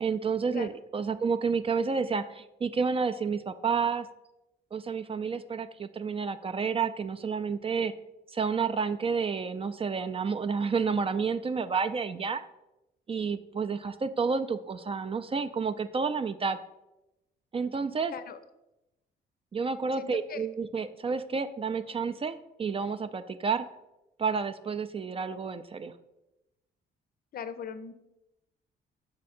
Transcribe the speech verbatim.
Entonces, Claro. le o sea, como que en mi cabeza decía: "¿Y qué van a decir mis papás?". O sea, mi familia espera que yo termine la carrera, que no solamente sea un arranque de, no sé, de enamo de enamoramiento y me vaya y ya, y pues dejaste todo en tu o sea, no sé, como que todo a la mitad. Entonces, Claro. yo me acuerdo que Siento que dije: "¿Sabes qué? Dame chance y lo vamos a platicar para después decidir algo en serio". Claro, fueron